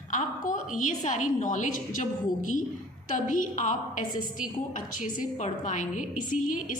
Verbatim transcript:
आपको ये सारी नॉलेज जब होगी तभी आप एसएसटी को अच्छे से पढ़ पाएंगे। इसीलिए इस